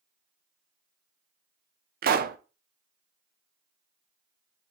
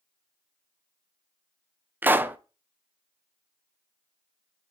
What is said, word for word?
(no speech)